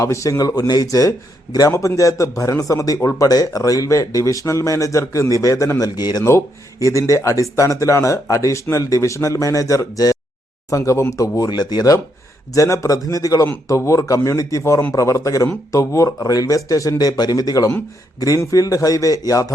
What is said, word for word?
ആവശ്യങ്ങൾ ഉന്നയിച്ച് ഗ്രാമപഞ്ചായത്ത് ഭരണസമിതി ഉൾപ്പെടെ റെയിൽവേ ഡിവിഷണൽ മാനേജർക്ക് നിവേദനം നൽകിയിരുന്നു. ഇതിന്റെ അടിസ്ഥാനത്തിലാണ് അഡീഷണൽ ഡിവിഷണൽ മാനേജർ ജയ സംഘവും തൊവ്വൂരിലെത്തിയത്. ജനപ്രതിനിധികളും തൊവ്വൂർ കമ്മ്യൂണിറ്റി ഫോറം പ്രവർത്തകരും തൊവ്വൂർ റെയിൽവേ സ്റ്റേഷന്റെ പരിമിതികളും ഗ്രീൻഫീൽഡ് ഹൈവേ യാഥാർത്ഥ്യ